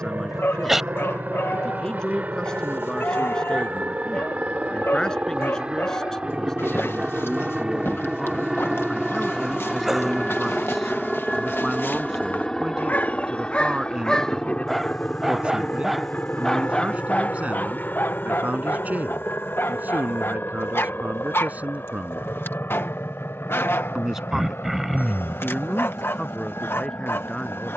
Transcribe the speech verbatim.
I think age-old custom of our soon stayed Martin, and grasping his wrist as the dagger flew toward my heart, I held him as leaning upon us, and with my long sword pointed to the far end of the hall. Fortunately, among the first I examined, I found his jailer, and soon we had Carlos Khan with us in the throne. From his pocket he removed the cover of the right-hand dial